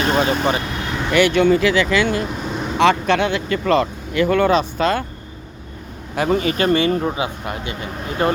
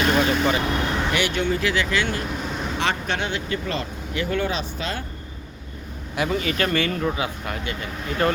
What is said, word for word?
যোগাযোগ করেন। এই জমিতে দেখেন আট কাঠার একটি প্লট, এ হলো রাস্তা এবং এটা মেইন রোড রাস্তা। দেখেন এটা